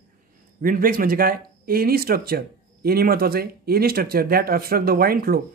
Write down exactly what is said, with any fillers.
Wind breaks म्हणजे काय? Any structure, any महत्वाचं आहे, any structure that obstruct the wind flow